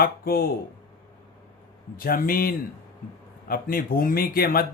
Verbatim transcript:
आपको जमीन अपनी भूमि के मध्य